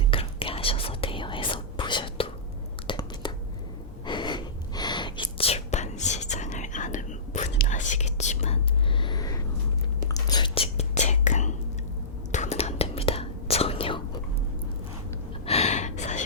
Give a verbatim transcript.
그렇게 하셔서 대여해서 보셔도 됩니다. 이 출판 시장을 아는 분은 아시겠지만 솔직히 책은 돈은 안 됩니다. 전혀. 사실